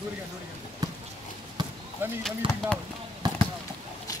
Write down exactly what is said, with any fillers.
Do it again, do it again. Let me, let me read now.